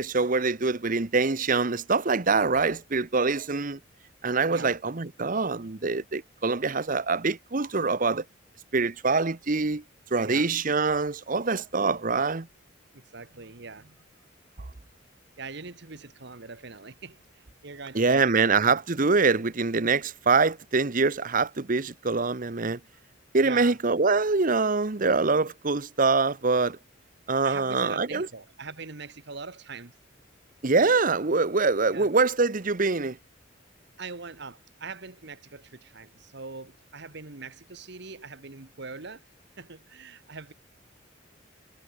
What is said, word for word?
software they do it with intention, stuff like that, right? Spiritualism. And I was like, oh my god, the, the Colombia has a, a big culture about spirituality, Yeah, traditions, all that stuff, right? exactly. Yeah, yeah. You need to visit Colombia definitely. You're going to love Yeah, it. man, I have to do it within the next five to ten years. I have to visit Colombia, man. Here in Yeah, Mexico, well, you know, there are a lot of cool stuff, but I have uh, visited I guess, Mexico. I have been in Mexico a lot of times. yeah. Where, where, Yeah, where state did you be in? I went. Um, I have been to Mexico three times. So I have been in Mexico City. I have been in Puebla. I have